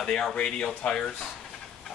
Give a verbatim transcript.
They are radial tires.